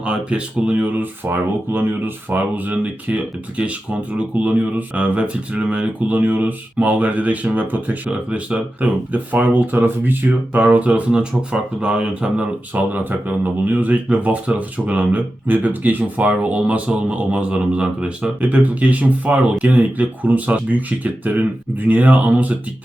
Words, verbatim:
I P S kullanıyoruz, firewall kullanıyoruz, firewall üzerindeki application kontrolü kullanıyoruz, web filtrelemeleri kullanıyoruz, malware detection ve protection arkadaşlar. Tabii bir de firewall tarafı bitiyor. Firewall tarafından çok farklı daha yöntemler saldırı ataklarında bulunuyor. Özellikle W A F tarafı çok önemli. Web application firewall olmazsa olmazlarımız arkadaşlar. Web application firewall genellikle kurumsal büyük şirketlerin dünyaya anons ettikleri